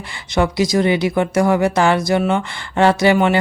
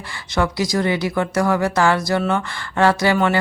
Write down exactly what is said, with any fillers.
সব কিছু রেডি করতে হবে, তার জন্য রাত্রে মনে